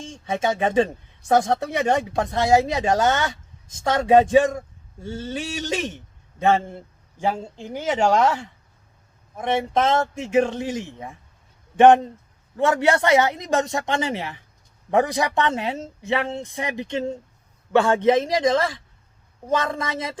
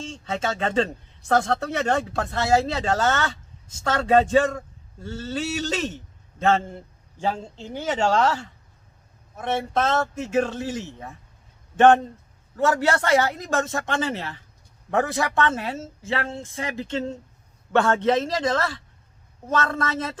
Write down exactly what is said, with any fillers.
Haikal Garden. Salah satunya adalah di depan saya ini adalah Stargazer Lily, dan yang ini adalah Oriental Tiger Lily ya. Dan luar biasa ya, ini baru saya panen ya. Baru saya panen. Yang saya bikin bahagia ini adalah warnanya itu